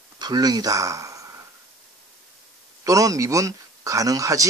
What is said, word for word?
불능이다. 또는 미분 가능하지